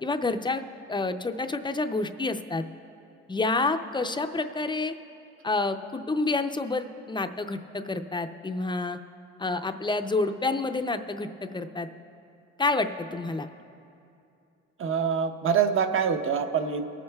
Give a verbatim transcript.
किंवा घरच्या अ, छोट्या-छोट्या ज्या गोष्टी असतात, या कशाप्रकारे अ, कुटुंबियांसोबत नातं घट्ट करतात किंवा अ, आपल्या जोडप्यांमध्ये नातं घट्ट करतात? काय वाटतं तुम्हाला? अ, बऱ्याचदा काय होतं आपण एक